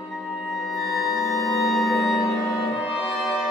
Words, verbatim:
(no speech)